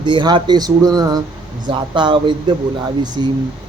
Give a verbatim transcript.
देहाते सोडून जाता वैद्य बोलाविसी.